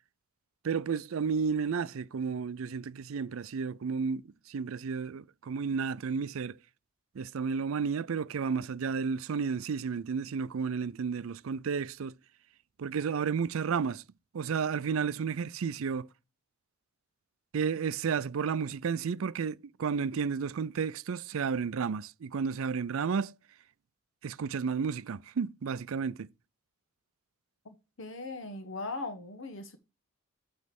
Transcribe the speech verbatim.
Pero pues a mí me nace, como yo siento que siempre ha sido como, un- siempre ha sido como innato en mi ser esta melomanía, pero que va más allá del sonido en sí, ¿sí me entiendes? Sino como en el entender los contextos, porque eso abre muchas ramas. O sea, al final es un ejercicio que eh, se hace por la música en sí, porque cuando entiendes los contextos se abren ramas, y cuando se abren ramas, escuchas más música, básicamente. Ok, wow, uy, eso.